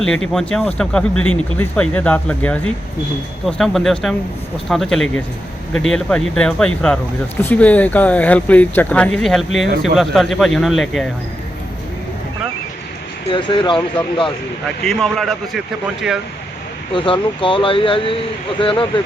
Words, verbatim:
Late ਹੀ ਪਹੁੰਚਿਆ। ਉਸ time ਕਾਫੀ bleeding ਨਿਕਲ ਰਹੀ ਸੀ, ਭਾਜੀ ਦੇ ਦਾਤ ਲੱਗਿਆ ਸੀ ਤੇ ਉਸ ਟਾਈਮ ਬੰਦੇ ਉਸ ਟਾਈਮ ਉਸ ਥਾਂ ਤੋਂ ਚਲੇ ਗਏ ਸੀ। ਗੱਡੀ ਵਾਲੇ ਭਾਜੀ ਡਰਾਈਵਰ ਭਾਜੀ ਫਰਾਰ ਹੋ ਗਏ। ਤੁਸੀਂ ਵੀ ਹੈਲਪ ਲਈ ਚੱਕ? ਹਾਂਜੀ, ਅਸੀਂ ਹੈਲਪ ਲਈ ਸਿਵਲ ਹਸਪਤਾਲ 'ਚ ਭਾਜੀ ਉਹਨਾਂ ਨੂੰ ਲੈ ਕੇ ਆਏ ਹੋਏ ਹਾਂ। ਆਪਣਾ ਐਸੇ ਰਾਮ ਸਰਨ ਦਾਸ ਜੀ। ਕੀ ਮਾਮਲਾ ਜਿਹੜਾ ਤੁਸੀਂ ਇੱਥੇ ਪਹੁੰਚੇ ਆ? ਉਹ ਸਾਨੂੰ ਕਾਲ ਆਈ ਹੈ ਜੀ, ਉੱਥੇ ਨਾ